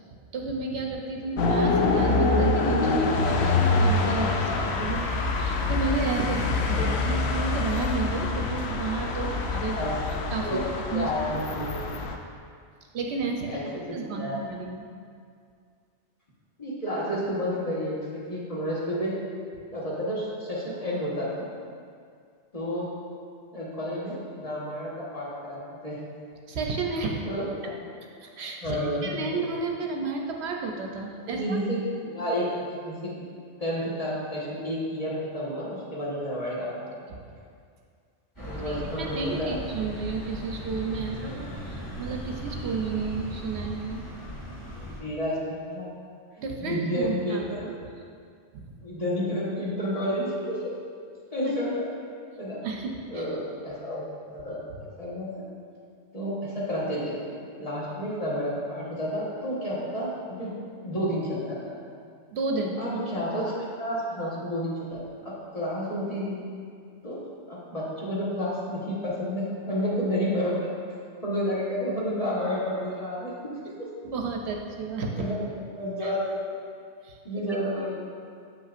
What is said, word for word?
तो फिर मैं क्या करती थी, तो मैंने ऐसे हाँ तो अरे काफ़ी, लेकिन ऐसे क्लासेस बंद करी। नहीं, क्लासेस तो बंद करी है क्योंकि हमारे स्कूल में क्या होता था, जब सेशन एंड होता था तो कॉलेज में रामायण का पाठ कराते थे। सेशन तो हाँ, सेशन एंड होने पे रामायण का पाठ होता था, जैसे ऐसा? जैसे हाँ, एक जैसे टेंथ का सेशन एक ईयर खत्म हुआ उसके बाद हमें रामायण का पाठ होता था। तो थोड़ा सा मैं नई नई मतलब सुन रही हूँ किसी स्कूल में ऐसा, मतलब किसी स्कूल में नहीं सुना है मैंने। मेरा स्कूल था डिफरेंट स्कूल में आता विद्यानिकेतन, विद्यानिकेतन इंटर कॉलेज कलकत्ता, है ना। तो ऐसा होता था, ऐसा हुआ था। तो ऐसा कराते थे, लास्ट में रामायण का पाठ होता था। तो क्या होता था, जो दो दिन चलता था। दो दिन? अब क्या होता था क्लास, हाँ उसमें दो दिन चलता था, अब क्लास होती थी। तो अब बच्चों को जो क्लास नहीं पसंद है, हम लोग को नहीं पढ़ना है, हम लोग जाके कहते हैं हम लोग रामायण पढ़ने जा रहे हैं। बहुत अच्छी बात है। बस बस जा रहे हैं, ये चलता था हम लोग का।